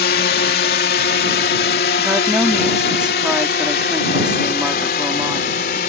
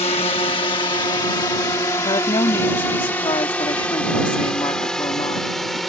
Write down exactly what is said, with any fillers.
There is no need to be surprised that I shrink from seeing Margaret Wilmot.